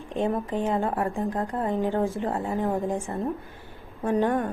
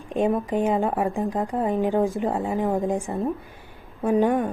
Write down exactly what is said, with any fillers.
ఏ మొక్క వేయాలో అర్థం కాక ఇన్ని రోజులు అలానే వదిలేశాను. మొన్న